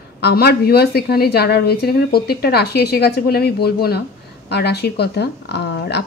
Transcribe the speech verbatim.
আমার ভিউয়ার্স এখানে যারা রয়েছেন এখানে প্রত্যেকটা রাশি এসে গেছে বলে আমি বলবো না আর রাশির কথা। আর